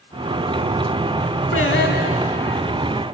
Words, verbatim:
(no speech)